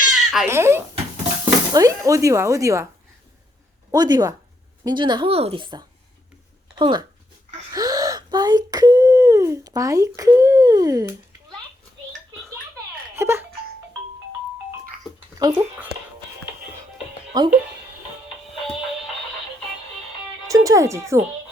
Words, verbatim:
아이고. 어이? 어디 와? 어디 와? 어디 와? 민준아, 형아 어디 있어? 형아. 마이크. 마이크. 해봐. 아이고. 아이고. 춤춰야지. 교.